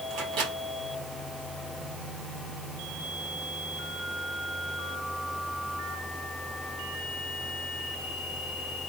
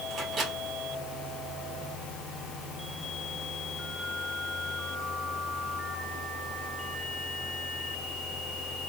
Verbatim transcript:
(no speech)